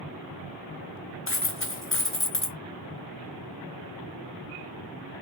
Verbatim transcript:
(no speech)